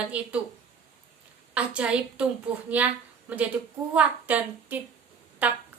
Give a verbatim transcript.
itu ajaib tumbuhnya menjadi kuat dan tak